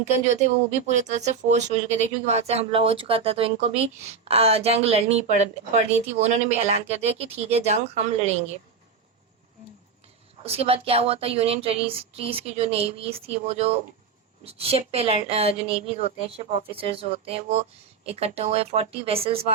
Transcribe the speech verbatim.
Lincoln जो थे वो भी पूरी तरह से फोर्स हो चुके थे क्योंकि वहां से हमला हो चुका था, तो इनको भी जंग लड़नी पड़ पड़नी थी। वो उन्होंने भी ऐलान कर दिया कि ठीक है जंग हम लड़ेंगे। उसके बाद क्या हुआ था, यूनियन टेरिटरीज की जो नेवीज थी वो जो शिप पे जो नेवीज होते हैं, शिप ऑफिसर्स होते हैं, वो इकट्ठा हुए। Forty vessels